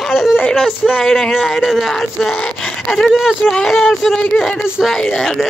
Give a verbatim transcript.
Everything is fading, and it's fading, and it's fading, and it's fading.